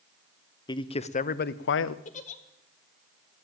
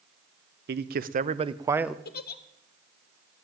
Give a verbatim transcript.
He kissed everybody quietly